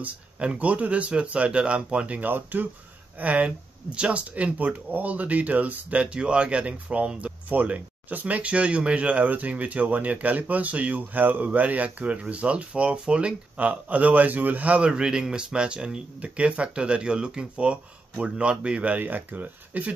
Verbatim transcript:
and go to this website that I'm pointing out to and just input all the details that you are getting from the foreling. Just make sure you measure everything with your vernier caliper so you have a very accurate result for foreling. Uh, otherwise you will have a reading mismatch and the K factor that you're looking for would not be very accurate. If you